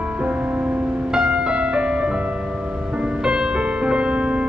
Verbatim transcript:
(no speech)